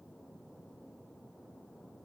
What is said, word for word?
(no speech)